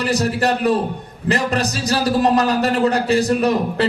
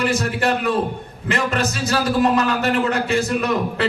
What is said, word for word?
police అధికారులు మేము ప్రశ్నించినందుకు మమ్మల్ని అందరినీ కూడా కేసుల్లో